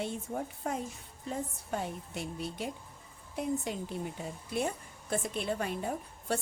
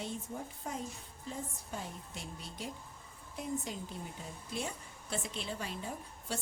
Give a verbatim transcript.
is what? five plus five. Then we get ten centimeter. Clear? कसं केलं? Find out. First